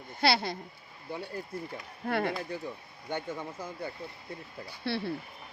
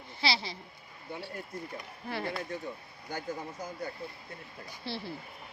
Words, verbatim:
হ্যাঁ হ্যাঁ দলে এই তিনটা হ্যাঁ যাইতে আমার সাথে একশো তিরিশ টাকা হুম হুম